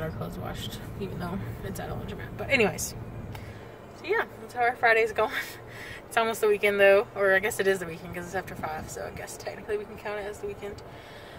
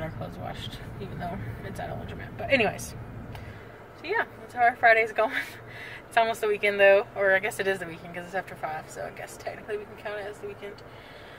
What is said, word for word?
Our clothes washed, even though it's at a laundromat. But anyways, so yeah, that's how our Friday's going. It's almost the weekend though, or I guess it is the weekend because it's after five, so I guess technically we can count it as the weekend.